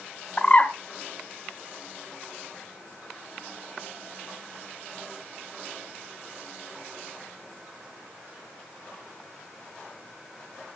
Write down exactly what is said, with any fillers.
(no speech)